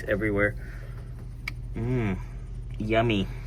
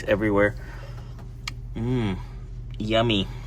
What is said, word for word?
everywhere. Mmm, yummy.